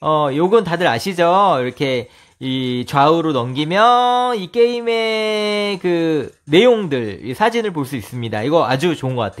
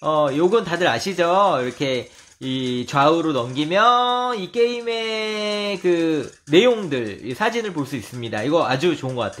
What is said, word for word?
어, 요건 다들 아시죠? 이렇게 이 좌우로 넘기면 이 게임의 그 내용들, 이 사진을 볼 수 있습니다. 이거 아주 좋은 것 같아요.